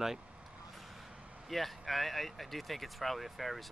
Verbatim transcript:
Night? Yeah, I, I, I do think it's probably a fair result.